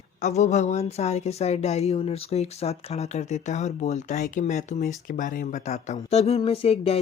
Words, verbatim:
अब वो भगवान सारे के सारे डायरी ओनर्स को एक साथ खड़ा कर देता है और बोलता है कि मैं तुम्हें इसके बारे में बताता हूँ। तभी उनमें से एक डायरी